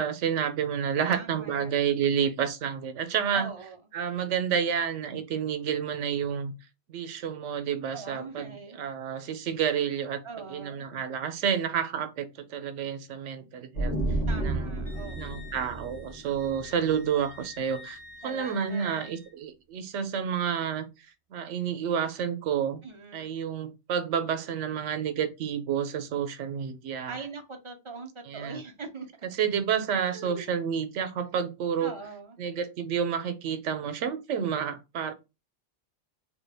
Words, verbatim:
Ah, sinabi mo na lahat ng bagay lilipas lang din at saka, Oo. ah, maganda 'yan na itinigil mo na yung bisyo mo 'di ba sa Oo nga, pag, eh. ah, sisigarilyo at pag-inom Oo. ng alak kasi nakakaapekto talaga 'yan sa mental health ng Tama, ng oo. tao. So, saludo ako sa'yo. Ako naman, ah, Salamat. is i isa sa mga, ah, iniiwasan ko Mm. ay yung pagbabasa ng mga negatibo sa social media. Ay naku, totoong-totoo 'Yan. 'yan. Kasi 'di ba sa social media kapag puro Oo. negative yung makikita mo siyempre ma pa